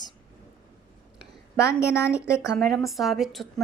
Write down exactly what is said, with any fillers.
Ben genellikle kameramı sabit tutmayı